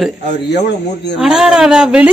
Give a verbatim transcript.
அவர் எவ்வளவு மூர்த்தி